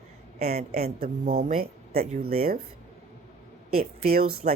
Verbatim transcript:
and and the moment that you live, it feels like